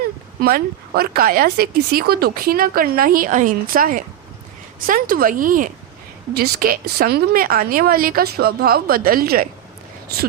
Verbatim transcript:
मन और काया से किसी को दुखी न करना ही अहिंसा है। संत वही है जिसके संग में आने वाले का स्वभाव बदल जाए,